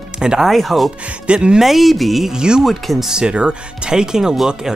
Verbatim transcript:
And I hope that maybe you would consider taking a look at